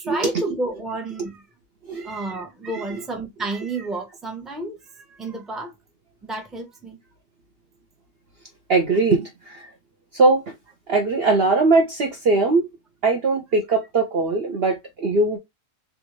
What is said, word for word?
try to go on uh, go on some tiny walk sometimes in the park. That helps me. Agreed. So, agree. Alarm at six a m. I don't pick up the call, but you